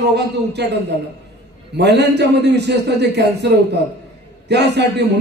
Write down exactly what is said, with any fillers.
रोगांचं उच्चाटन झालं. महिलांच्या मध्ये विशेषतः जे कॅन्सर होतात त्यासाठी